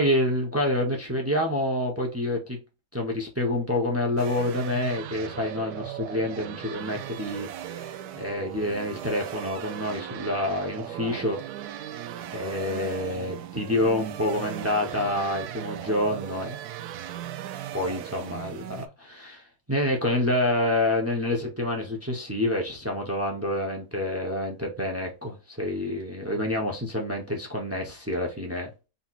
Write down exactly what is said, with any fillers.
E guarda, quando ci vediamo poi ti, ti- insomma, ti spiego un po' com'è al lavoro da me, che sai, no, il nostro cliente non ci permette di, eh, di tenere il telefono con noi sulla- in ufficio. Eh, ti dirò un po' com'è andata il primo giorno e poi insomma il- nel- ecco, nel- nel- nelle settimane successive ci stiamo trovando veramente, veramente bene, ecco, sei- rimaniamo essenzialmente disconnessi alla fine.